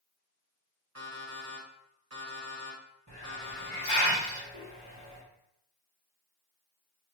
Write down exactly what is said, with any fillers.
(no speech)